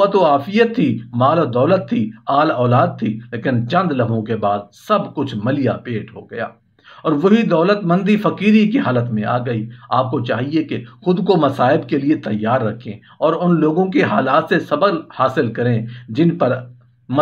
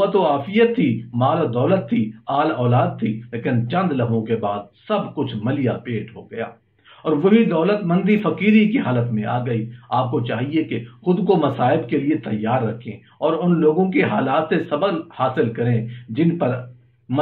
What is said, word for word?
तो आफियत थी, माल दौलत थी, आल औलाद थी, लेकिन चंद लम्हों के बाद सब कुछ मलिया पेट हो गया और वही दौलतमंदी फकीरी की हालत में आ गई। आपको चाहिए कि खुद को मसाइब के लिए तैयार रखें और उन लोगों के हालात से सबक हासिल करें जिन पर